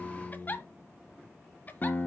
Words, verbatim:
(no speech)